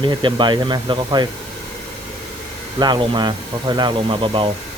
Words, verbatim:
นี่ให้เต็มใบใช่ไหมแล้วก็ค่อยลากลงมาค่อยๆลากลงมาเบาๆ